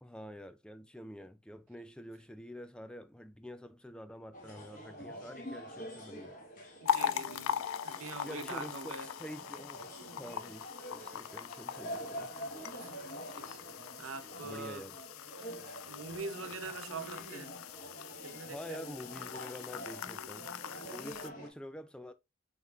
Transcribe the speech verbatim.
हाँ यार, कैल्शियम ही है कि अपने श- जो शरीर है सारे, हड्डियां सबसे ज्यादा मात्रा में, और हड्डियां सारी कैल्शियम से बनी है। जी, जी, जी, जी। हड्डियाँ हो गई, कैल्शियम दाँत हो उसको गए। सही किया। हाँ भाई, इसलिए कैल्शियम सही रहता है। आप बढ़िया यार। मूवीज़ वगैरह का शौक रखते हैं? कितने हाँ देखते हैं यार, मूवीज़? मूवीज वगैरह मैं देख लेता हूँ। मूवीज पे पूछ रहे हो क्या आप सवाल?